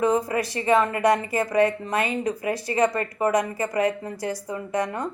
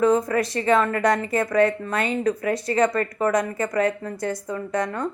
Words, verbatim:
ఇప్పుడు ఫ్రెష్గా ఉండడానికే ప్రయత్నం మైండ్ ఫ్రెష్గా పెట్టుకోవడానికే ప్రయత్నం చేస్తూ ఉంటాను.